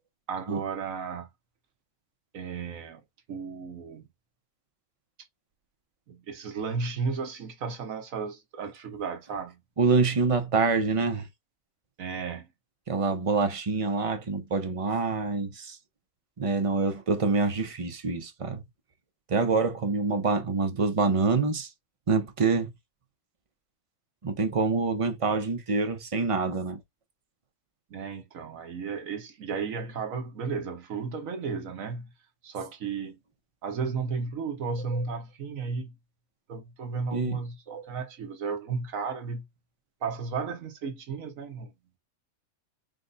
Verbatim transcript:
Hum. Agora, eh, o esses lanchinhos, assim, que tá sendo essas a dificuldade, sabe? O lanchinho da tarde, né? É. Aquela bolachinha lá que não pode mais. É, não, eu, eu também acho difícil isso, cara. Até agora eu comi uma, ba- umas duas bananas, né? Porque não tem como aguentar o dia inteiro sem nada, né? É, então, aí é esse e aí acaba beleza, fruta, beleza, né. Só que às vezes não tem fruta ou você não tá afim, aí eu tô vendo E algumas alternativas. Aí algum cara, ele passa várias receitinhas, né, no